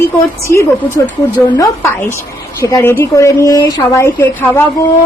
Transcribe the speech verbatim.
কি করছি গপু ছোটকুর জন্য পায়েস, সেটা রেডি করে নিয়ে সবাইকে খাওয়াবো।